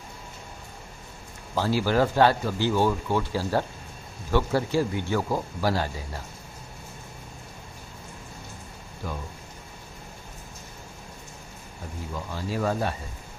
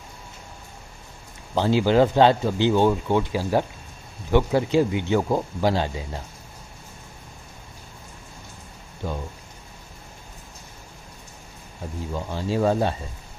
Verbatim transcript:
पानी बरस रहा है तो भी ओवरकोट के अंदर झुक करके वीडियो को बना देना। तो अभी वो आने वाला है।